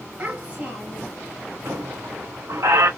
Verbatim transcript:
Outside.